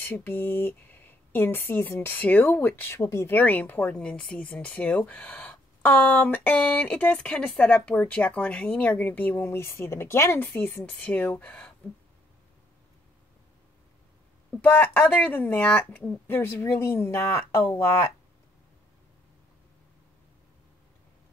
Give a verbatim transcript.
to be in season two, which will be very important in season two. Um, and it does kind of set up where Jekyll and Hyena are going to be when we see them again in season two. But other than that, there's really not a lot